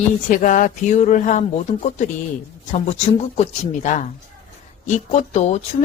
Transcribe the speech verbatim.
이 제가 비유를 한 모든 꽃들이 전부 중국 꽃입니다. 이 꽃도 추